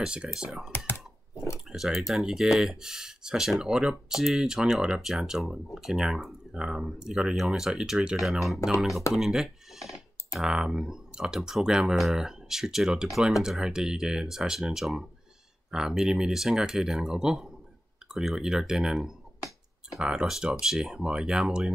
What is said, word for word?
할 수가 있어요. 그래서 일단 이게 사실 어렵지 전혀 어렵지 않죠. 그냥 음, 이거를 이용해서 iterator가 나오, 나오는 것 뿐인데 음, 어떤 프로그램을 실제로 디플로이먼트를 할 때 이게 사실은 좀 아, 미리미리 생각해야 되는 거고, 그리고 이럴 때는 아, 러스트 없이 뭐 야몰이나